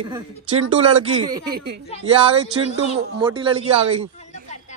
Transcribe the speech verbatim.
चिंटू लड़की, ये आ गई चिंटू मोटी लड़की आ गई।